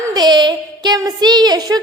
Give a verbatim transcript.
Ande, que me sigue